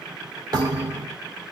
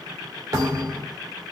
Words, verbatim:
(no speech)